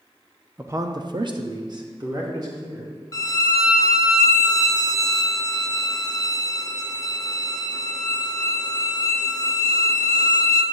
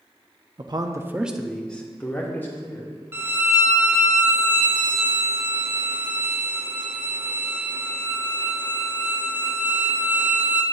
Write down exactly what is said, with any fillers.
Upon the first of these, the record is clear.